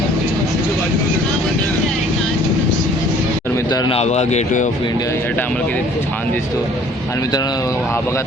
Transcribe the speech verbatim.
तर मित्रांनो हा बघा गेटवे ऑफ इंडिया. या टायमाला किती छान दिसतो. आणि मित्रांनो हा बघा